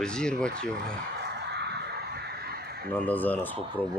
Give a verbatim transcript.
Розірвати його. Треба зараз спробувати.